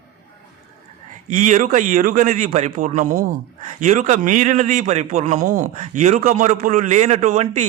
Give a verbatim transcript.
ఈ ఎరుక ఎరుగనిది పరిపూర్ణము, ఎరుక మీరినది పరిపూర్ణము, ఎరుక మరుపులు లేనటువంటి